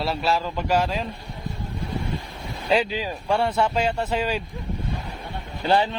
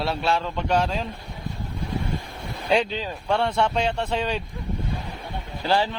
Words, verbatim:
Walang klaro pagka ano yun. Eh, di, parang sapay yata sa'yo, Ed. Hilahin mo.